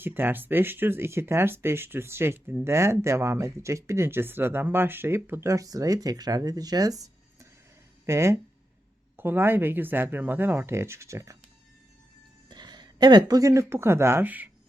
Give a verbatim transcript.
iki ters beş düz, iki ters beş düz şeklinde devam edecek. Birinci sıradan başlayıp bu dört sırayı tekrar edeceğiz ve kolay ve güzel bir model ortaya çıkacak. Evet, bugünlük bu kadar.